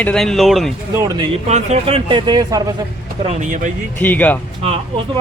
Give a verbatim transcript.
ਘੰਟੇ ਦੀ ਲੋੜ ਨਹੀਂ ਲੋੜ ਨਹੀਂ ਜੀ, ਪੰਜ ਸੌ ਘੰਟੇ ਤੇ ਸਰਵਿਸ ਕਰਾਉਣੀ ਹੈ ਬਾਈ ਜੀ। ਠੀਕ ਆ ਹਾਂ, ਉਸ ਤੋਂ